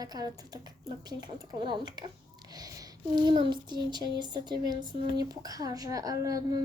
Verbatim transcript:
Tak, ale to tak na piękną taką rączkę. Nie mam zdjęcia niestety, więc no nie pokażę, ale no